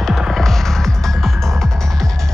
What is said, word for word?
(no speech)